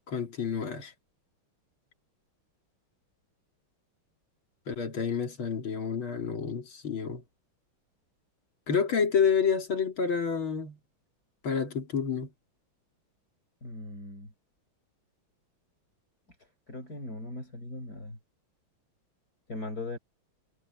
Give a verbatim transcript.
Continuar. Espérate, ahí me salió un anuncio. Creo que ahí te debería salir para, para tu turno. Mm, creo que no, no me ha salido nada. Te mando de